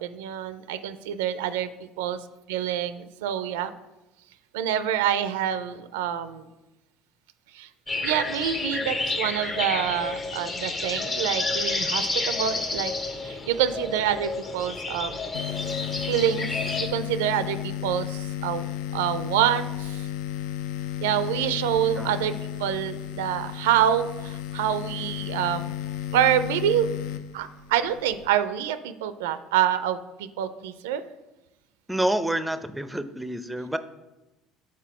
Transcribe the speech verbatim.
opinion. I considered other people's feelings. So yeah, whenever I have um yeah, maybe that's one of the uh, the thing, like being hospitable is like you consider other people's um feelings, you consider other people's uh, uh wants. Yeah, we show other people the how how we um or maybe I I don't think, are we a people pla- uh, a people pleaser? No, we're not a people pleaser, but